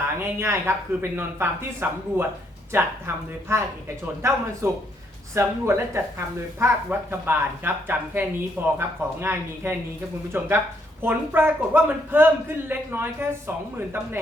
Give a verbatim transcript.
ง่ายๆครับคือเป็นนอนฟาร์มที่สำรวจจัดทำโดยภาคเอกชนถ้ามันสุกสำรวจและจัดทำโดยภาครัฐบาลครับจำแค่นี้พอครับของง่ายมีแค่นี้ครับคุณผู้ชมครับผลปรากฏว่ามันเพิ่มขึ้นเล็กน้อยแค่ สองหมื่น ตำแหน่ง